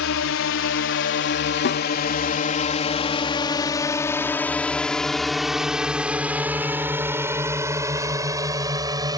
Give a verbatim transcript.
(no speech)